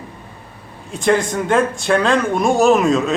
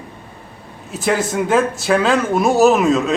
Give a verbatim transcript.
içerisinde çemen unu olmuyor.